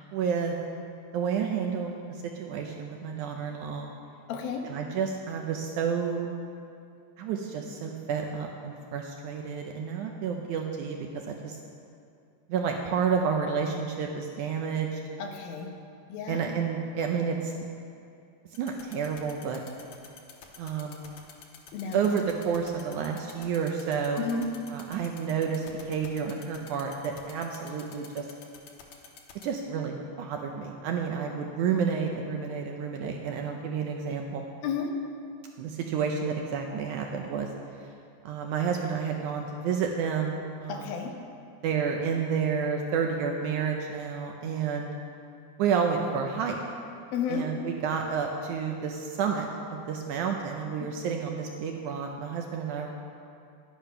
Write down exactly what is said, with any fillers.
with the way I handled the situation with my daughter-in-law, Okay. and I just I was so I was just so fed up and frustrated, and now I feel guilty because I just feel like part of our relationship is damaged, and I Yeah. and I mean, it's it's not terrible, but, um, over No. the course of the last year or so, Mhm. uh, I have noticed behavior on her part that absolutely just it just really bothered me. I mean, I would ruminate and ruminate and ruminate, and and I'll give you an example. Mhm. The situation that exactly happened was, uh, my husband and I had gone to visit them, um, Okay. they're in their third year of marriage now, and we all went for a hike, Mhm. and we got up to the summit of this mountain, and we were sitting on this big rock. My husband and I